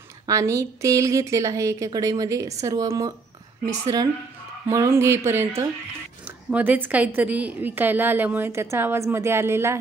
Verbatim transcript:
आणि तेल घेतलेलं आहे एका कढईमध्ये. सर्व म मिश्रण मळून घेईपर्यंत. मध्येच काहीतरी विकायला आल्यामुळे त्याचा आवाज मध्ये आलेला आहे.